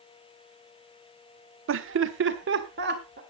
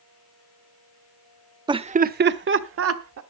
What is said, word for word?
(no speech)